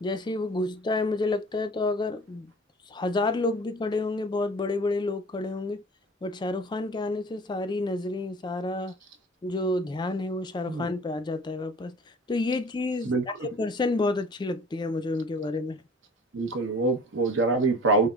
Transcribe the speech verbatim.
जैसे ही वो घुसता है मुझे लगता है, तो अगर हज़ार लोग भी खड़े होंगे, बहुत बड़े-बड़े लोग खड़े होंगे, बट शाहरुख़ खान के आने से सारी नज़रें, सारा जो ध्यान है वो शाहरुख़ खान पे आ जाता है वापस। तो ये चीज़ एज़ बिल्कुल। अ पर्सन बहुत अच्छी लगती है मुझे उनके बारे में। बिल्कुल, वो वो ज़रा भी प्राउड